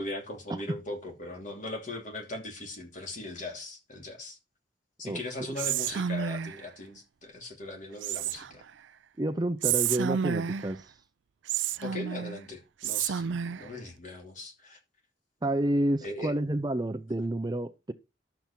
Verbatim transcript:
podía confundir un poco, pero no, no la pude poner tan difícil. Pero sí, el jazz, el jazz. Si oh. quieres, haz una de música. A ti, a ti te, se te da bien lo de la música. Iba a preguntar algo de matemáticas. Summer, ok, adelante. Nos, Summer. No, veamos. ¿Sabes eh, cuál es el valor del número P?